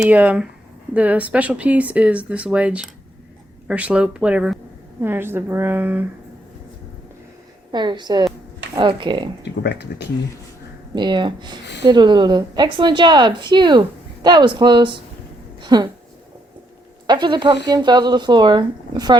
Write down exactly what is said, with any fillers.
The, um, the special piece is this wedge, or slope, whatever. There's the broom. There's it. Okay. Did you go back to the key? Yeah. Did a little. Excellent job. Phew. That was close. After the pumpkin fell to the floor, Friday